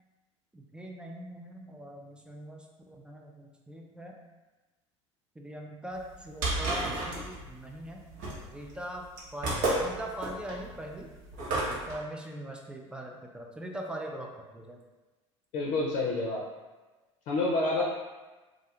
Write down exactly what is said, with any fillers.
इथे नहीं है और विषय वस्तु है वो ठीक है। प्रियंका चोपड़ा नहीं है। रीता फारिया रीता फारिया है पहली मिस यूनिवर्सिटी भारत की तरफ से। रीता फारिया को लॉक कर दिया जाए। बिल्कुल सही जवाब। हम लोग बराबर